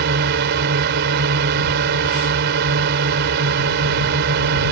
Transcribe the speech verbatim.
(no speech)